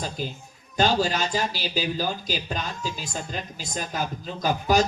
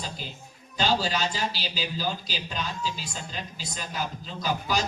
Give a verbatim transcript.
सके। तब राजा ने बेबीलोन के प्रांत में शद्रक मिशक अबेदनगो का पद